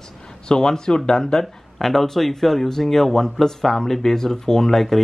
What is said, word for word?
So once you've done that, and also if you are using a OnePlus family based phone like